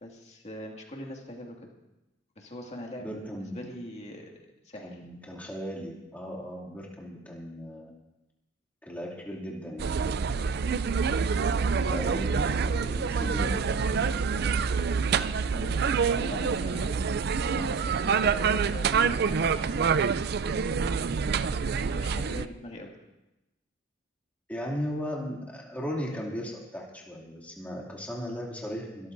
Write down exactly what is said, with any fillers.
بس آه، مش كل الناس بتعمله كده. بس هو صانع لعب بيركامب بالنسبة لي آه، ساحر. كان كان خيالي. اه اه بيركامب كان كان لعيب كبير جدا يعني. Hallo, أنا أنا ein und Mahi. جاي في دماغي قوي. يعني هو روني كان بيسقط تحت شوية، بس ما كصانع لعب صريح